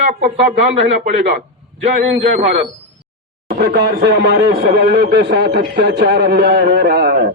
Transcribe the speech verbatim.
आपको सावधान रहना पड़ेगा। जय हिंद, जय भारत। इस प्रकार से हमारे सवर्णों के साथ अत्याचार अन्याय हो रहा है।